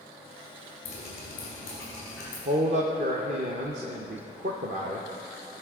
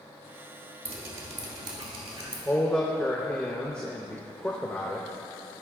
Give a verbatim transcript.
Hold up your hands and be quick about it.